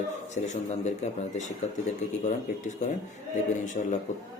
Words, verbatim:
ছেলে সন্তানদেরকে আপনাদের শিক্ষার্থীদেরকে কি করেন, প্র্যাকটিস করেন, দেখবেন ইনশাআল্লাহ